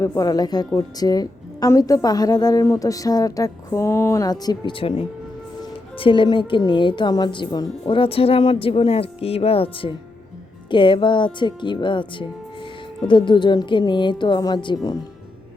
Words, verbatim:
পড়ালেখা করছে। আমি তো পাহারাদারের মতো সারাটাক্ষণ আছি পিছনে। ছেলে মেয়েকে নিয়েই তো আমার জীবন, ওরা ছাড়া আমার জীবনে আর কী বা আছে, কে বা আছে, কী বা আছে, ওদের দুজনকে নিয়েই তো আমার জীবন।